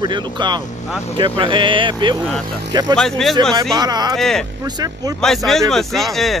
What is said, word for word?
por dentro do carro. Ah, que é pra, é, pelo, ah, tá. que é pra mas tipo, mesmo ser assim, mais barato, é, por ser por Mas mesmo assim, carro. é,